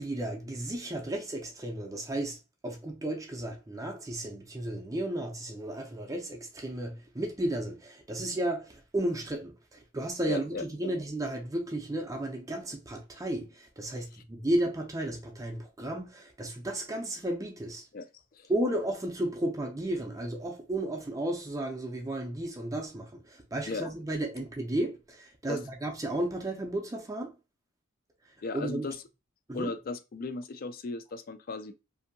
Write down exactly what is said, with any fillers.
wieder gesichert rechtsextrem sind, das heißt, auf gut Deutsch gesagt, Nazis sind, beziehungsweise Neonazis sind oder einfach nur rechtsextreme Mitglieder sind, das ist ja unumstritten. Du hast da ja Leute drin, die sind da halt wirklich, ne, aber eine ganze Partei, das heißt, jeder Partei, das Parteienprogramm, dass du das Ganze verbietest, ja. ohne offen zu propagieren, also auch ohne offen auszusagen, so, wir wollen dies und das machen. Beispielsweise ja. bei der N P D, da, da gab es ja auch ein Parteiverbotsverfahren. Ja, also das, oder das Problem, was ich auch sehe, ist, dass man quasi